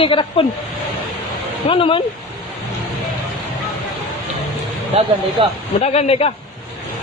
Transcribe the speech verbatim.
Karakpon. Nga naman? Dagan, di ka. Madagan, di ka.